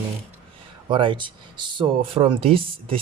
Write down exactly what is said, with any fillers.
All right, so from this this